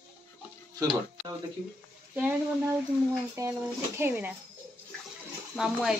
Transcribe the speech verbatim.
super देखिबो tent बंधा हो तुम टेंट बंधा सिखेबे ना मामू आई